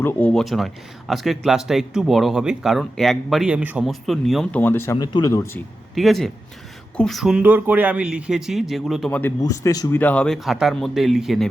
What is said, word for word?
হলো ও বচন হয়। আজকের ক্লাসটা একটু বড় হবে কারণ একবারই আমি সমস্ত নিয়ম তোমাদের সামনে তুলে ধরছি, ঠিক আছে? খুব সুন্দর করে আমি লিখেছি, যেগুলো তোমাদের বুঝতে সুবিধা হবে খাতার মধ্যে লিখে নেবে।